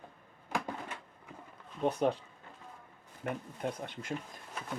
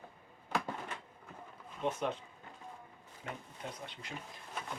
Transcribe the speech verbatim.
Dostlar, ben ters açmışım.